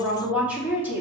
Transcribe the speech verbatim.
on the watchability